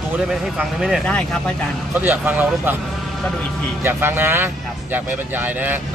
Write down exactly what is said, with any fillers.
ดูได้ไหมให้ฟังได้ไหมเนี่ยได้ครับอาจารย์เขาจะอยากฟังเราหรือเปล่าก็ดูอีกทีอยากฟังนะอยากไปบรรยายนะ